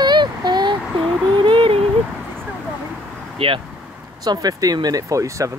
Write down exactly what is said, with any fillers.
Yeah, it's on fifteen minute forty-seven.